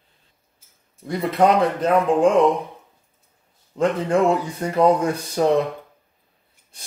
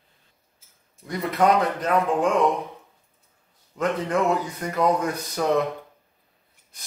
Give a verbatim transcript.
Leave a comment down below. Let me know what you think all this uh,